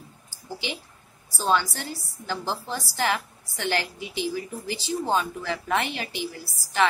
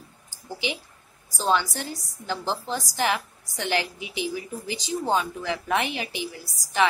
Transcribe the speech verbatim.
Okay, so answer is number first step. Select the table to which you want to apply a table style.